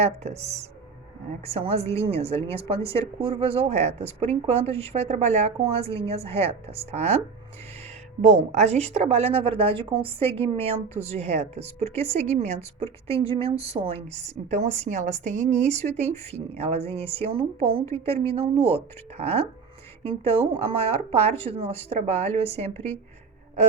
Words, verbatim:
retas, né, que são as linhas. As linhas podem ser curvas ou retas. Por enquanto, a gente vai trabalhar com as linhas retas, tá? Bom, a gente trabalha, na verdade, com segmentos de retas. Por que segmentos? Porque tem dimensões. Então, assim, elas têm início e têm fim. Elas iniciam num ponto e terminam no outro, tá? Então, a maior parte do nosso trabalho é sempre